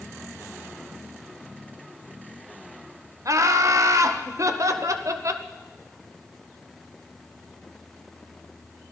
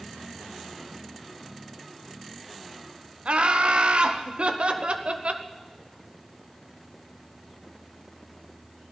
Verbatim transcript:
Ah!